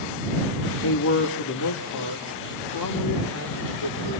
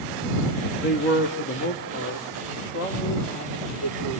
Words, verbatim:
they were, for the most part, strongly anti-church